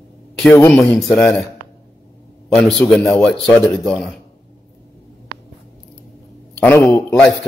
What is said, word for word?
kii ugu muhiimsanaana waanu suganaa way soo dhici doonaa anagu life